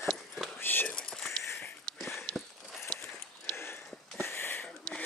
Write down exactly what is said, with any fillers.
Oh shit.